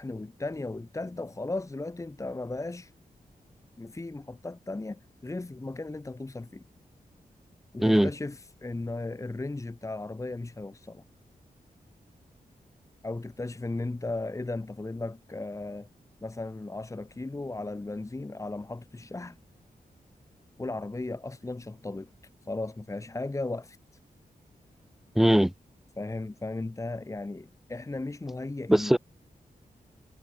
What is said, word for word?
والتانية والتالتة، وخلاص دلوقتي انت ما بقاش في محطات تانية غير في المكان اللي انت هتوصل فيه، امم. وتكتشف ان الرينج بتاع العربية مش هيوصلك، او تكتشف ان انت ايه ده، انت فاضل لك آه، مثلا عشرة كيلو على البنزين على محطة الشحن، والعربية اصلا شطبت خلاص ما فيهاش حاجة وقفت. امم. فاهم فاهم انت يعني احنا مش بس مهيئين.